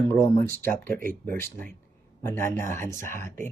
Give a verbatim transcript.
Romans chapter eight verse nine, mananahan sa atin.